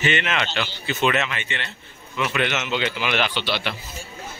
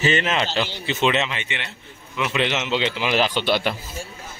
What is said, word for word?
हे नाही वाटतं की पुढे माहिती नाही, पण पुढे जाऊन बघूया, तुम्हाला दाखवतो आता.